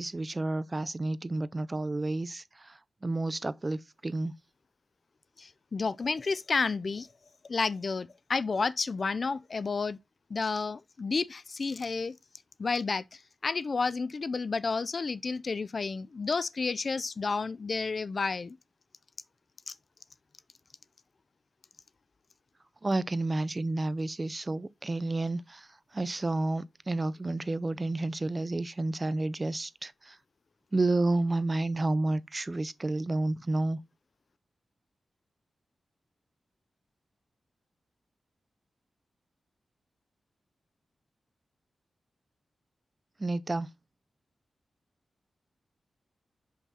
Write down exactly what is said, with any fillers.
which are fascinating but not always the most uplifting. Documentaries can be like that. I watched one of about the deep sea a while back, and it was incredible but also little terrifying. Those creatures down there a while. Oh, I can imagine Navis is so alien. I saw a documentary about ancient civilizations and it just blew my mind how much we still don't know. Nita.